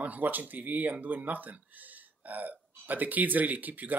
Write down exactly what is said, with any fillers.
I'm watching T V and doing nothing. Uh, but the kids really keep you grounded.